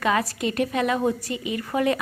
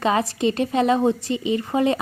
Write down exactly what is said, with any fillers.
গাছ কেটে ফেলা হচ্ছে। এর ফলে